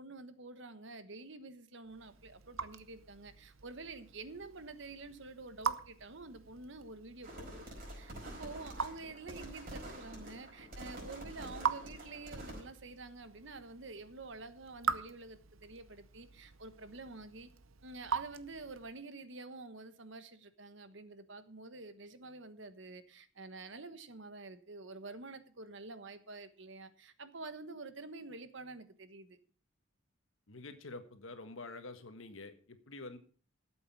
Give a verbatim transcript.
ஒண்ணு வந்து போடுறாங்க. டெய்லி பேசிஸ்ல ஒண்ணு ஒண்ணு அப்ளை அப்லோட் பண்ணிக்கிட்டே இருக்காங்க. ஒரு வேளை எனக்கு என்ன பண்ண தெரியலன்னு சொல்லிட்டு ஒரு டவுட் கேட்டாலும், அந்த பொண்ணு ஒரு வீடியோ போட்டுருச்சு. அப்போ அவங்க இதெல்லாம் எங்கேருந்து கத்துக்குறாங்க? அ ஒருவேள அவங்க வீட்லயே வந்து இதெல்லாம் செய்றாங்க அப்டின்னா, அத வந்து எவ்ளோ அழகா வந்து வெளி உலகத்துக்கு தெரியப்படுத்தி, ஒரு பிரபலமாகி, ம் அத வந்து ஒரு வணிக ரீதியாவும் அவங்க வந்து சம்பாரிச்சுட்டு இருக்காங்க அப்டின்றத பார்க்கும்போது, நிஜமாவே வந்து அது அ ந நல்ல விஷயமா தான் இருக்கு. ஒரு வருமானத்துக்கு ஒரு நல்ல வாய்ப்பா இருக்கு இல்லையா? அப்போ அது வந்து ஒரு திறமையின் வெளிப்பாடா எனக்கு தெரியுது. மிகச்சிறப்புங்க. ரொம்ப அழகா சொன்னீங்க. இப்டி வந்து